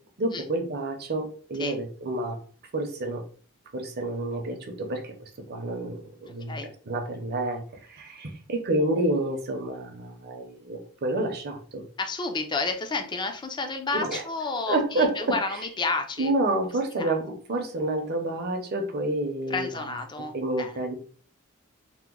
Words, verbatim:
Dopo quel bacio io ho Sì. detto: "Ma forse no forse non mi è piaciuto perché questo qua non non è una Okay. persona per me." E quindi insomma, ehm, poi l'ho lasciato. Ah, subito, hai detto: "Senti, non è funzionato il bacio, finisce guarda non mi piaci, No, mi forse dispiace." una forse un altro bacio e poi basta, Frenzonato, eh. finita lì.